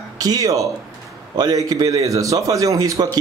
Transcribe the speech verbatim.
Aqui, ó, olha aí que beleza, só fazer um risco aqui.